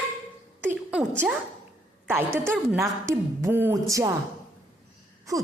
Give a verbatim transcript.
তুই উঁচা, তাই তো তোর নাকটি বোঁচা।